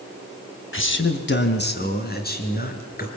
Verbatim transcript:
I should have done so had she not gone.